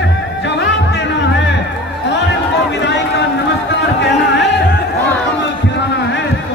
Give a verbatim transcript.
जवाब देना है और इनको विदाई का नमस्कार कहना है और कमल खिलाना है।